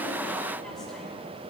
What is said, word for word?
Next time.